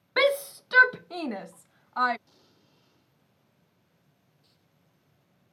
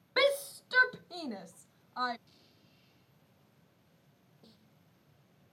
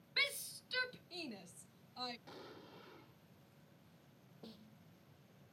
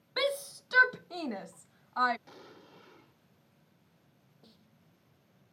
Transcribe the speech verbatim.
Mister Penis, I...